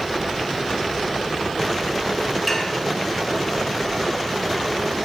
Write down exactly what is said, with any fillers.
(no speech)